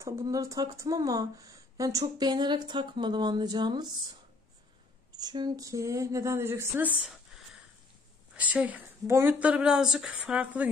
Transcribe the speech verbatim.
bunları taktım ama yani çok beğenerek takmadım anlayacağınız. Çünkü neden diyeceksiniz? Şey, boyutları birazcık farklı.